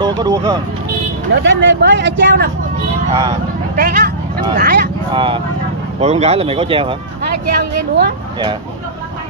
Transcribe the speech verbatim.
đua có đua không? Nữa thế mày bơi ở treo nè. À. Đen á, con à. Gái á. À. Rồi con gái là mày có treo hả? À, treo nghe đúa. Dạ.